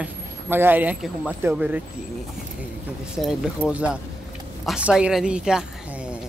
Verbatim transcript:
magari anche con Matteo Berrettini, che sarebbe cosa assai gradita. Eh,